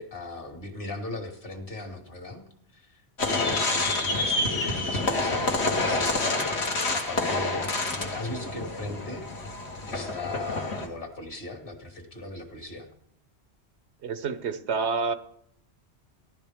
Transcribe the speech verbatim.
uh, mirándola de frente a Notre Dame. ¿Has visto que enfrente está como la policía, la prefectura de la policía? Es el que está